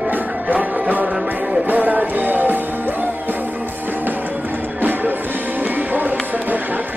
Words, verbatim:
Doctor me por allí.